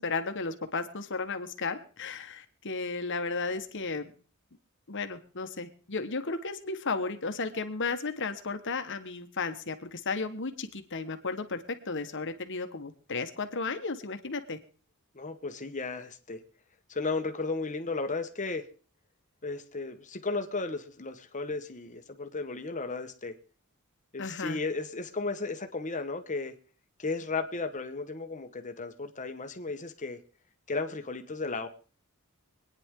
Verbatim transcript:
esperando que los papás nos fueran a buscar, que la verdad es que, bueno, no sé, yo, yo creo que es mi favorito, o sea, el que más me transporta a mi infancia, porque estaba yo muy chiquita y me acuerdo perfecto de eso, habré tenido como tres, cuatro años, imagínate. No, pues sí, ya, este, suena un recuerdo muy lindo. La verdad es que, este, sí conozco de los, los frijoles y esta parte del bolillo, la verdad, este, es- sí, Ajá, es, es como esa, esa comida, ¿no? Que, que es rápida, pero al mismo tiempo como que te transporta. Y más si me dices que, que eran frijolitos de la O.